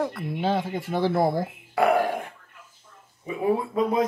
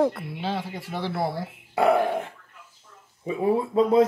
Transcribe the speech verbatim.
No, I think it's another normal. Uh, what, what, what was